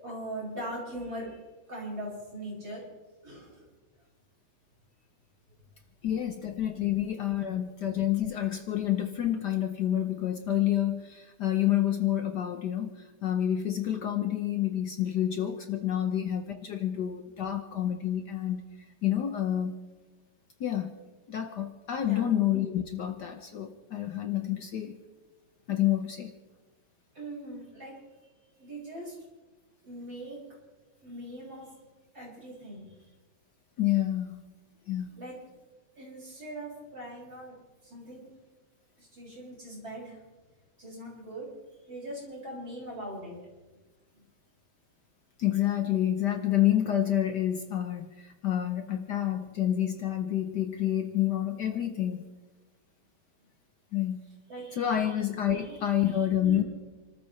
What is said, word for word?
uh, dark humor kind of nature. Yes, definitely. We are the Gen Zs are exploring a different kind of humor because earlier uh, humor was more about you know uh, maybe physical comedy, maybe some little jokes, but now they have ventured into dark comedy and you know uh, yeah, dark. Com- I Yeah. don't know really much about that, so I had nothing to say. Nothing more to say. Mhm. Like they just make meme of everything. Yeah, yeah. Like instead of crying on something situation which is bad, which is not good, they just make a meme about it. Exactly, exactly. The meme culture is our our attack, Gen Z's tag. They they create meme out of everything. Right. Like So I was I I heard a meme.